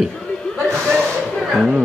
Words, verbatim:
Mm.